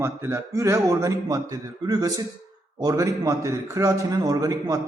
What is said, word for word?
maddeler. Üre organik maddedir. Ürik asit organik maddedir. Kreatinin organik maddedir.